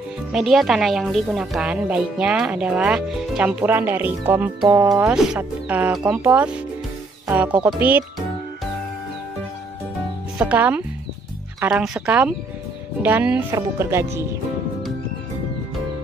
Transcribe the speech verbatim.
Media tanah yang digunakan baiknya adalah campuran dari kompos, uh, kompos, uh, kokopit, sekam, arang sekam, dan serbuk gergaji.